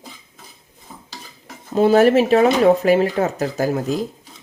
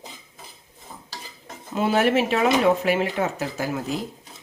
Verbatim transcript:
മൂന്നാല് മിനിറ്റോളം ലോ ഫ്ലെയിമിലിട്ട് വറുത്തെടുത്താൽ മതി.